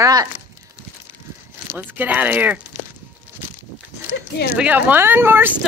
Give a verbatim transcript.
Alright, let's get out of here. We got one more stop.